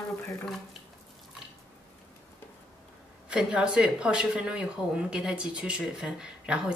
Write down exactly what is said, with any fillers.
入盆中。粉条碎泡十分钟以后，我们给它挤去水分，然后